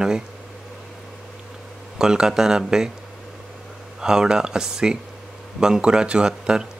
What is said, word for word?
नब्बे, कोलकाता नब्बे, हावड़ा अस्सी, बंकुरा चौहत्तर,